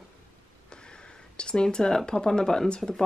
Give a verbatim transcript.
Just need to pop on the buttons for the